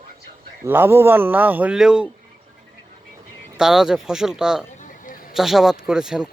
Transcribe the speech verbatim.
লাভবান না হলেও তারা যে ফসলটা চাষাবাদ করেছেন